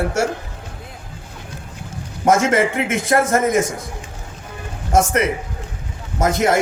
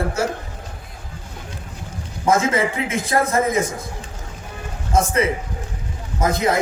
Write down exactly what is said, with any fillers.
नंतर माझी battery discharge झालेली असते माझी आई